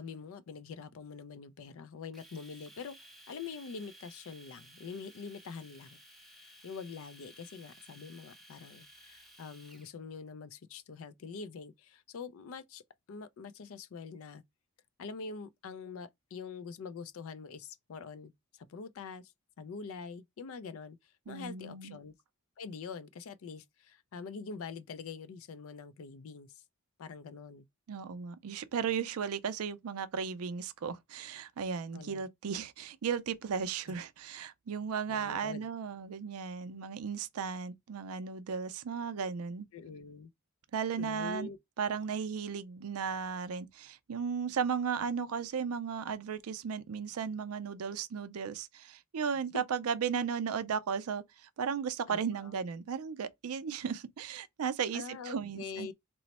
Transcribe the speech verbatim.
Sabi mo nga pinaghirapan mo naman yung pera, why not bumili? Pero alam mo yung limitasyon lang, limi limitahan lang. Yung wag lagi kasi nga sabi mo nga parang um, gusto niyo na mag-switch to healthy living. So much ma much as well na alam mo yung ang ma yung gus magustuhan mo is more on sa prutas, sa gulay, yung mga gano'n, mga healthy Hmm. options. Puwede yun kasi at least, ah, magiging valid talaga yung reason mo ng cravings, parang gano'n. Oo nga, usu pero usually kasi yung mga cravings ko, ayan Ano? guilty, guilty pleasure. Yung mga Ayun. ano, ganyan, mga instant, mga noodles, mga gano'n. Mm. Lalo na Hmm. parang nahihilig na rin yung sa mga ano kasi, mga advertisement minsan mga noodles-noodles, yun kapagka pinanonood ako so parang gusto ko rin ng Oo. gano'n, parang ga yun yung nasa isip Ah, ko minsan. okey.